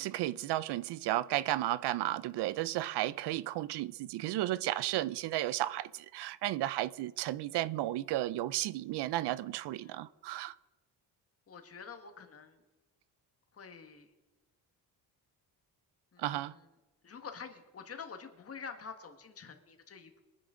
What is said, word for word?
是可以知道说你自己要该干嘛要干嘛，对不对？但是还可以控制你自己。可是如果说假设你现在有小孩子，让你的孩子沉迷在某一个游戏里面，那你要怎么处理呢？我觉得我可能会，啊哈，嗯，如果他以，我觉得我就不会让他走进沉迷的这一步。